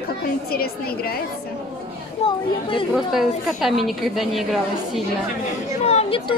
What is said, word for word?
Как интересно играется. Мам, я Ты просто с котами никогда не играла сильно. Мам, мне тоже.